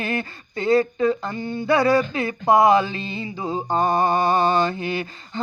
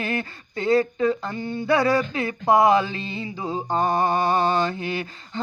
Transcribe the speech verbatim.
पेट अंदर भी पालींदो आहें।